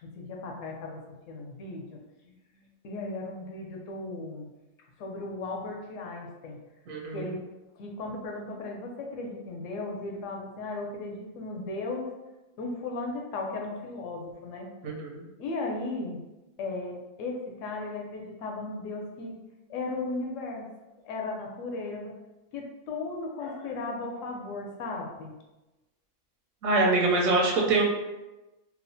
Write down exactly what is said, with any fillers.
esses dias pra trás estava assistindo um vídeo, e aí era um vídeo do, sobre o Albert Einstein, uhum. que, ele, que quando perguntou para ele, você acredita em Deus? E ele falava assim, ah, eu acredito no Deus de um fulano de tal, que era um filósofo, né? Uhum. E aí, é, esse cara, ele acreditava no Deus que era o universo, era a natureza, que tudo conspirava ao favor, sabe? Ai, amiga, mas eu acho que eu tenho